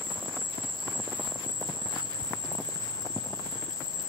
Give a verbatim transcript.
(no speech)